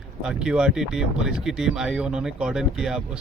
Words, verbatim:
Q R T team, police की team आई, उन्होंने कॉर्डन किया।